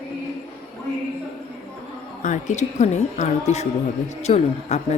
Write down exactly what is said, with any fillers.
আর কিছুক্ষণে আরতি শুরু হবে। চলুন আপনার